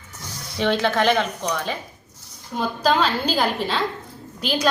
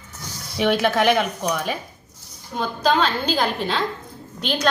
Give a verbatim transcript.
ఇగో ఇట్లా కలే కలుపుకోవాలి. మొత్తం అన్నీ కలిపిన దీంట్లో